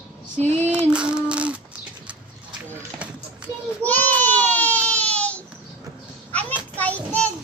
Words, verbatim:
Sino? Yay! I'm excited.